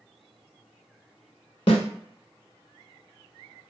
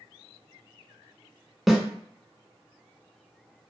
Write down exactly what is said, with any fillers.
(no speech)